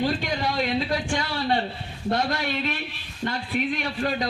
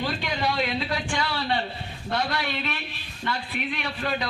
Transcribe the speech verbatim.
ఊరికే రావు, ఎందుకు వచ్చావు అన్నారు. బాబా ఇది నాకు సీజీఎఫ్ లో